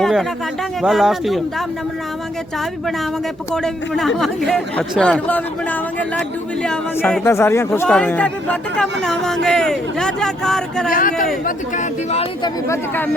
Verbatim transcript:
Last ਹੀ ਧੂਮਧਾਮ ਨਾਲ ਮਨਾਵਾਂਗੇ, ਚਾਹ ਵੀ ਬਣਾਵਾਂਗੇ, ਪਕੌੜੇ ਵੀ ਬਣਾਵਾਂਗੇ, ਹਲਵਾ ਵੀ ਬਣਾਵਾਂਗੇ, ਲੱਡੂ ਵੀ ਲਿਆਵਾਂਗੇ। ਸੰਗਤਾਂ ਸਾਰੀਆਂ ਖੁਸ਼ ਕਰ ਰਹੀਆਂ। ਵੀ ਵੱਧ ਕੰਮ ਮਨਾਵਾਂਗੇ, ਜਾ ਜਾ ਕਾਰ ਕਰਾਂਗੇ। ਦੀਵਾਲੀ ਤੇ ਵੀ ਵੱਧ ਕੰਮ